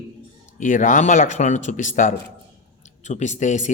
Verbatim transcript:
ఈ రామ లక్ష్మణులను చూపిస్తారు. చూపిస్తే